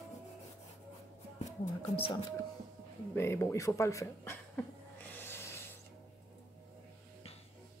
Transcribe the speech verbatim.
Voilà, comme ça. Mais bon, il ne faut pas le faire.